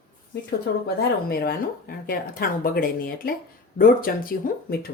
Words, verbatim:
મીઠું થોડુંક વધારે ઉમેરવાનું, કારણ કે અથાણું બગડે નહીં, એટલે દોઢ ચમચી હું મીઠું